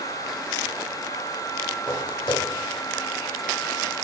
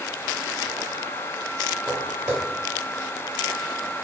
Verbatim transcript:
(no speech)